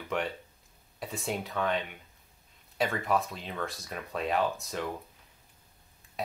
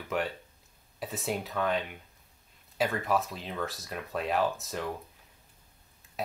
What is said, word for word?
but at the same time, every possible universe is going to play out. So